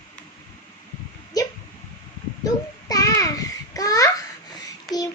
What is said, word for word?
giúp chúng ta có nhiều